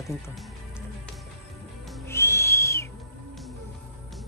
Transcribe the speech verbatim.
natin to.